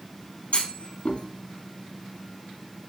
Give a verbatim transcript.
(no speech)